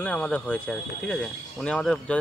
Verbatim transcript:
আমাদের হয়েছে আর কি, ঠিক আছে। উনি আমাদের